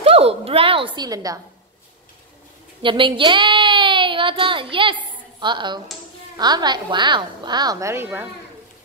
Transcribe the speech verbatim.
Go brown cylinder. Nhật Minh, yay! Well done. Yes. Uh oh. All right. Wow. Wow. Very well.